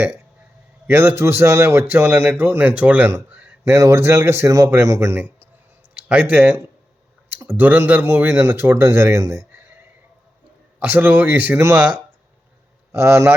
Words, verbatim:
ఏదో చూసామలే వచ్చామలే అన్నట్టు నేను చూడలేను. నేను ఒరిజినల్గా సినిమా ప్రేమికుడిని. అయితే ధురంధర్ మూవీ నిన్న చూడడం జరిగింది. అసలు ఈ సినిమా నా